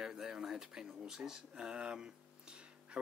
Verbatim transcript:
out there on how to paint horses. Um,